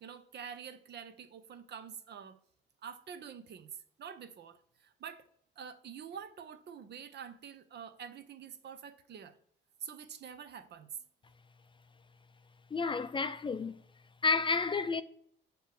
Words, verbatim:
You know, career clarity often comes uh, after doing things, not before. But uh, you are taught to wait until uh, everything is perfect clear, so which never happens. Yeah, exactly. And another layer